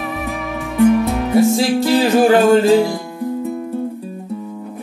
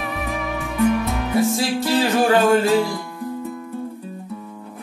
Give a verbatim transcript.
Косяки журавлей